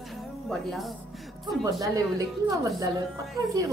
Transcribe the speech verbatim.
बदला बदला ले बोले कि बदला ले